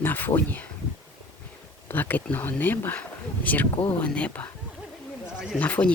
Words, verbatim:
на фоні блакитного неба, зіркового неба, на фоні